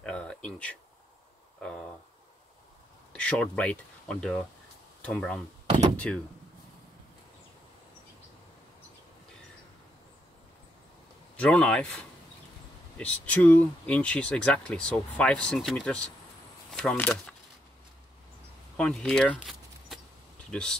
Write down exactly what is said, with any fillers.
uh, inch uh, short blade on the Thom Browne T two. Draw knife is two inches exactly, so five centimeters from the point here to the